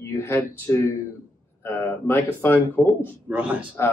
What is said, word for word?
you had to uh, make a phone call. Right. Uh,